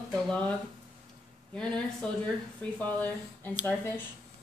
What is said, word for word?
the log, Uriner, soldier, free faller, and starfish.